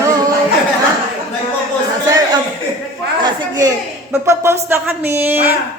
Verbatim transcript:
Sir, um, ah, sige. Magpa-post na kami.